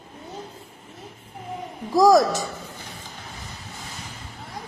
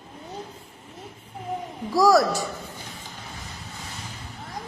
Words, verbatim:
Good.